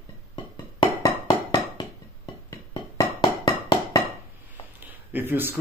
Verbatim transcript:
If you